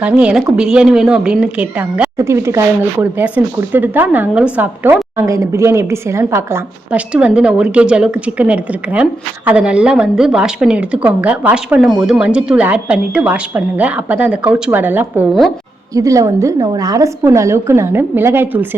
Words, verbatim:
பாருங்க எனக்கு பிரியாணி வேணும் அப்படின்னு கேட்டாங்க. பக்கத்து வீட்டுக்காரங்களுக்கு ஒரு பேசன் கொடுத்துட்டு தான் நாங்களும் சாப்பிட்டோம். நாங்கள் இந்த பிரியாணி எப்படி செய்யலான்னு பார்க்கலாம். ஃபஸ்ட்டு வந்து நான் ஒரு கேஜி அளவுக்கு சிக்கன் எடுத்துருக்கிறேன். அதை நல்லா வந்து வாஷ் பண்ணி எடுத்துக்கோங்க. வாஷ் பண்ணும்போது மஞ்சத்தூள் ஆட் பண்ணிவிட்டு வாஷ் பண்ணுங்கள். அப்போ தான் அந்த கவுச்சி வாடெல்லாம் போகும். இதில் வந்து நான் ஒரு அரை ஸ்பூன் அளவுக்கு நான் மிளகாய் தூள்